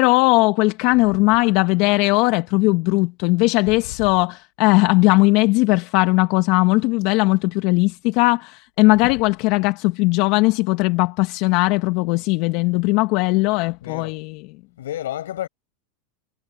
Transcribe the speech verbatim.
Però quel cane ormai da vedere ora è proprio brutto, invece adesso eh, abbiamo i mezzi per fare una cosa molto più bella, molto più realistica e magari qualche ragazzo più giovane si potrebbe appassionare proprio così, vedendo prima quello e Vero, poi... vero, anche perché